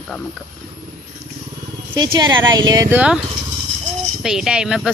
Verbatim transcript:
നമുക്ക് ചേച്ചി വരാറായില്ലേ ഇത്? ഇപ്പം ഈ ടൈം ഇപ്പോൾ